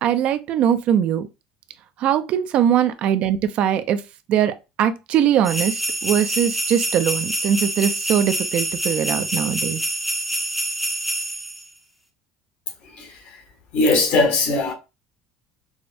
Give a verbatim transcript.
I'd like to know from you, how can someone identify if they're actually honest versus just alone, since it is so difficult to figure out nowadays? Yes, that's uh,